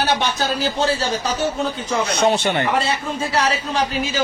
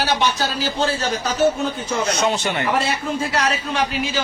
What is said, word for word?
বাচ্চারা নিয়ে পড়ে যাবে, তাতেও কোনো কিছু হবে না, সমস্যা নাই। আবার এক রুম থেকে আরেক রুম আপনি নিতে